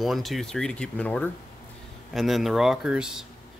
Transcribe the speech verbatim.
one, two, three to keep them in order. And then the rockers,